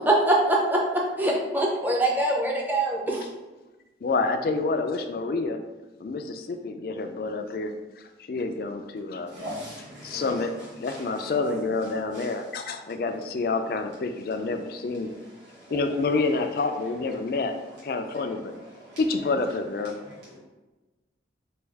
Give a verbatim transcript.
Where'd they go? Where'd they go? Boy, I tell you what, I wish Maria from Mississippi would get her butt up here. She had gone to uh, Summit. That's my southern girl down there. I got to see all kinds of pictures I've never seen. You know, Maria and I talked, we've never met. Kind of funny, but get your butt up there, girl.